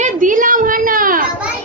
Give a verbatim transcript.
দিলাম হানা।